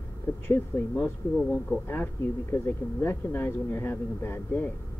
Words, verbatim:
But truthfully, most people won't go after you because they can recognize when you're having a bad day.